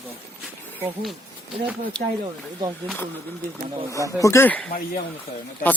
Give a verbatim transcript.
ওকে